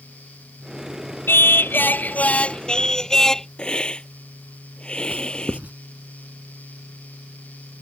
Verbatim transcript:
Jesus was needed.